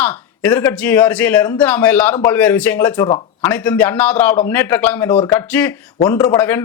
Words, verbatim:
எதிர்கட்சி வரிசையிலிருந்து நம்ம எல்லாரும் பல்வேறு விஷயங்களை சொல்றோம். அனைத்து இந்திய அண்ணா திராவிட முன்னேற்ற கழகம் என்ற ஒரு கட்சி ஒன்றுபட வேண்டும்.